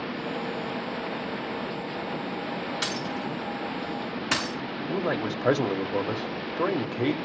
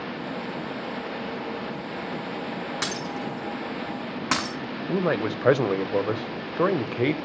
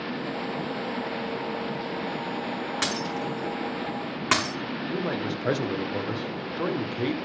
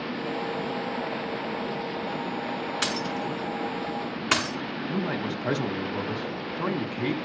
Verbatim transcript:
Moonlight was presently above us. During the cape,